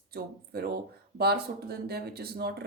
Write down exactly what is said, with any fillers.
ਜੋ ਫਿਰ ਉਹ ਬਾਹਰ ਸੁੱਟ ਦਿੰਦੇ ਆ, ਵਿਚ ਇਜ਼ ਨੋਟ